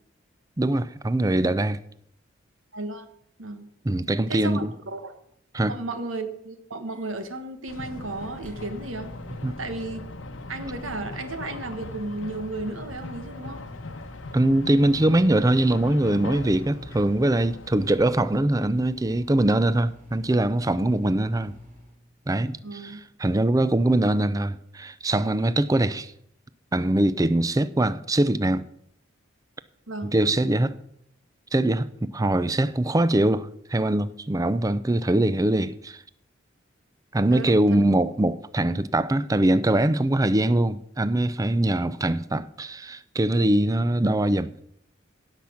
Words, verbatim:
Đúng rồi, ông người Đài Loan. Đài Loan. Vâng. Ừ, tại công Thế ty xong anh rồi cũng mọi, hả. mọi người mọi, mọi người ở trong team anh có ý kiến gì không? Tại vì anh với cả anh chắc là anh làm việc cùng nhiều người nữa với ông ấy chứ đúng không? Anh team anh chỉ có mấy người thôi, nhưng mà mỗi người mỗi việc á, thường với lại thường trực ở phòng đó là anh nói chỉ có mình anh thôi, anh chỉ làm ở phòng có một mình anh thôi. Đấy, Ờ. thành ra lúc đó cũng có mình anh anh thôi. Xong anh mới tức quá đây, anh đi tìm sếp của anh, sếp Việt Nam. Anh Vâng. kêu sếp giải thích, sếp giải thích một hồi sếp cũng khó chịu luôn theo anh luôn, mà ông vẫn cứ thử đi thử đi. Anh mới Thật, kêu thật. một một thằng thực tập á, tại vì anh cơ bản không có thời gian luôn, anh mới phải nhờ một thằng thực tập, kêu nó đi nó đo giùm.